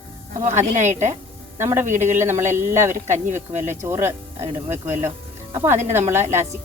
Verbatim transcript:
അപ്പോൾ അതിനായിട്ട് നമ്മുടെ വീടുകളിൽ നമ്മളെല്ലാവരും കഞ്ഞി വെക്കുമല്ലോ, ചോറ് വെക്കുമല്ലോ. അപ്പോൾ അതിൻ്റെ നമ്മൾ ലാസ്റ്റ്